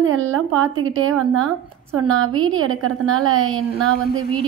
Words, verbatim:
இதெல்லாம் பார்த்துக்கிட்டே வந்தான். ஸோ நான் வீடியோ எடுக்கிறதுனால என் நான் வந்து வீடியோ